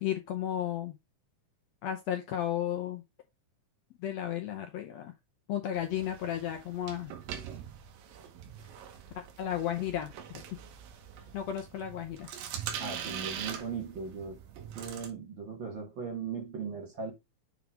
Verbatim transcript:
ir como hasta el Cabo de la Vela arriba, Punta Gallina por allá, como a, a la Guajira. No conozco la Guajira. Ah, sí, es muy bonito. Yo, yo, yo creo que ese fue mi primer sal